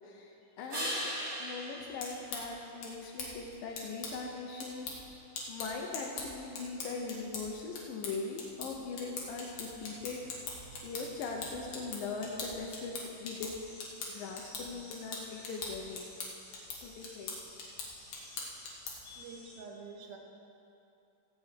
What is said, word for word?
And moments like that makes me think that reincarnation might actually be the universe's way of giving us repeated new chances to learn the lessons we didn't grasp fully in our previous journeys. What do you think? Yes, Anushka.